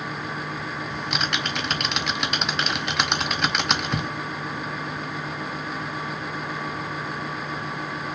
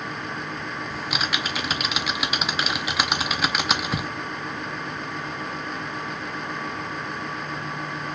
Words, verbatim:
(no speech)